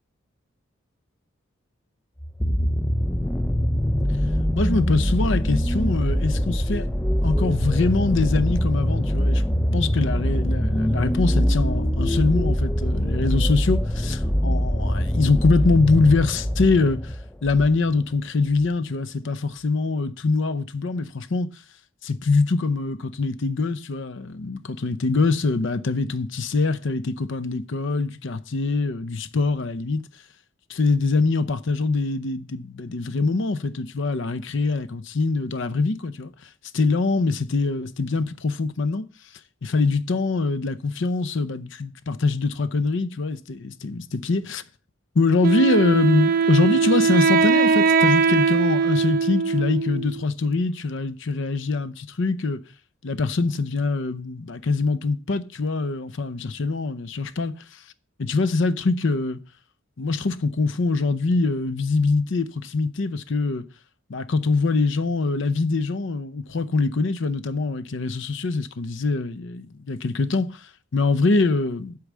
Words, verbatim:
Moi, je me pose souvent la question, euh, est-ce qu'on se fait encore vraiment des amis comme avant, tu vois? Et je pense que la, ré- la- la- la réponse, elle tient en un seul mot, en fait. Euh, Les réseaux sociaux, en- ils ont complètement bouleversé euh, la manière dont on crée du lien, tu vois? C'est pas forcément euh, tout noir ou tout blanc, mais franchement, c'est plus du tout comme euh, quand on était gosse, tu vois? Quand on était gosse, euh, bah, t'avais ton petit cercle, t'avais tes copains de l'école, du quartier, euh, du sport, à la limite. Tu te fais des, des amis en partageant des, des, des- bah, des vrais moments, en fait, tu vois, à la récré, à la cantine, euh, dans la vraie vie, quoi, tu vois. C'était lent, mais c'était euh, c'était bien plus profond que maintenant. Il fallait du temps, euh, de la confiance, euh, bah, tu, tu partageais deux, trois conneries, tu vois, et c'était c'était- c'était pied. Aujourd'hui, euh, aujourd'hui, tu vois, c'est instantané, en fait. T'ajoutes quelqu'un en un seul clic, tu likes euh, deux, trois stories, tu, ré- tu réagis à un petit truc, euh, la personne, ça devient euh, bah, quasiment ton pote, tu vois, euh, enfin, virtuellement, hein, bien sûr, je parle. Et tu vois, c'est ça le truc. Euh, moi, je trouve qu'on confond aujourd'hui euh, visibilité et proximité parce que bah, quand on voit les gens, euh, la vie des gens, euh, on croit qu'on les connaît, tu vois, notamment avec les réseaux sociaux, c'est ce qu'on disait euh, il y a, il y a quelques temps. Mais en vrai, euh,